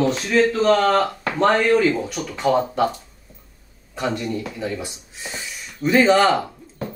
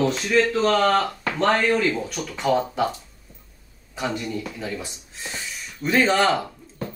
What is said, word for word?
シルエットが前よりもちょっと変わった感じになります。腕が